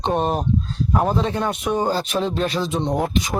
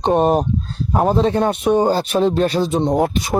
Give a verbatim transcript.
আমাদের এখানে আসছো এক সালের বিয়ে শাদীর জন্য, অর্থ